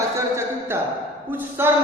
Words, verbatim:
आश्चर्यचकित था। कुछ शर्म